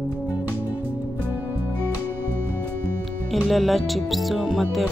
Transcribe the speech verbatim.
ಇಲ್ಲೆಲ್ಲ ಚಿಪ್ಸು ಮತ್ತು